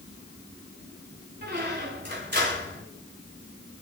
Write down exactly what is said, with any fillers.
(no speech)